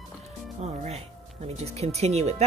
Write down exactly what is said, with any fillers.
All right, let me just continue with that.